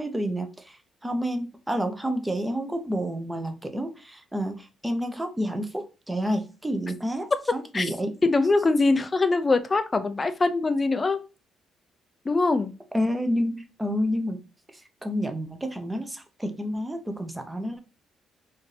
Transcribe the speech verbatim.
Tuyền nè: "Hông em, a lộn, hông chị, em hông có buồn mà là, kiểu, ờ, em đang khóc vì hạnh phúc." Trời ơi, cái gì vậy má, nói cái gì vậy? Thì đúng là còn gì nữa, nó vừa thoát khỏi một bãi phân còn gì nữa, đúng không? Ê, nhưng ừ, nhưng mà công nhận là cái thằng đó nó sốc thiệt nha má, tui còn sợ nó.